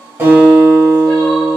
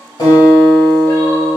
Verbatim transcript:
(no speech)